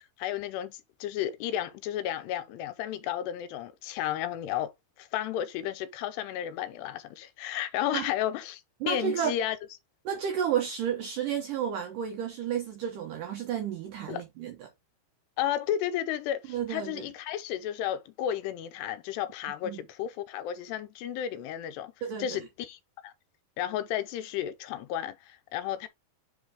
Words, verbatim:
还有那种就是一两就是两两两三米高的那种墙，然后你要翻过去，但是靠上面的人把你拉上去。然后还有面积啊，就是那这个我十十年前我玩过一个是类似这种的，然后是在泥潭里面的。呃，对对对对对，对它就是一对对，开始就是要过一个泥潭，就是要爬过去，嗯，匍匐爬过去，像军队里面那种，对对这是对，第一关，然后再继续闯关，然后它